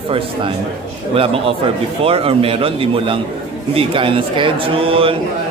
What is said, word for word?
First time, wala bang offer before or meron, di mo lang, hindi kaya na schedule?